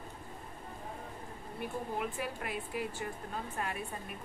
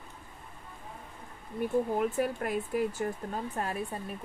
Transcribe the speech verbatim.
మీకు హోల్సేల్ ప్రైస్కే ఇచ్చేస్తున్నాం శారీస్ అన్నీ.